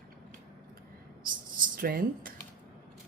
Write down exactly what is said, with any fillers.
strength,